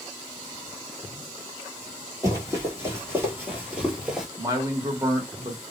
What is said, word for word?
My wings were burnt, but